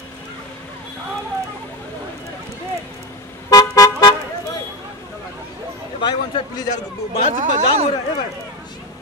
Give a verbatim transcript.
भाई one side please यार, बाहर जाम हो रहा है भाई।